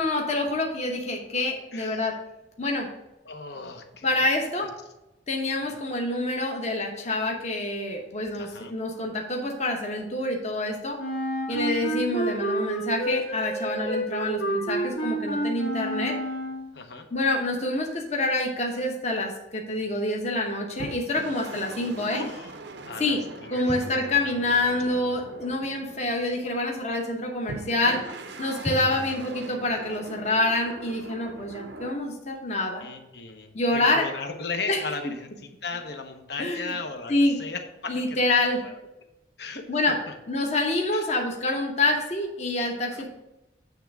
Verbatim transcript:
No, te lo juro que yo dije: "¿Qué?", de verdad. Bueno, Oh, para qué esto pues teníamos como el número de la chava que, pues, nos Ajá. nos contactó, pues, para hacer el tour y todo esto, y le decimos, le mandamos un mensaje, a la chava no le entraban los mensajes, como que no tenía internet. Ajá. Bueno, nos tuvimos que esperar ahí casi hasta las, ¿qué te digo?, diez de la noche, y esto era como hasta las cinco, ¿eh? A las Sí, como diez. estar caminando, no, bien feo, yo dije: "Van a cerrar el centro comercial", nos quedaba bien poquito para que lo cerraran, y dije: "No, pues ya, ¿qué vamos a hacer?, nada". Ujú. Llorar Encomendarle a la virgencita de la montaña, o la que sea, Sí, para que te literal. salvara. Bueno, nos salimos a buscar un taxi, y ya el taxi